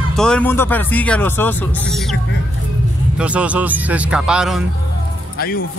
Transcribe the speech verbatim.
Todo el mundo persigue a los osos. Los osos se escaparon. Hay un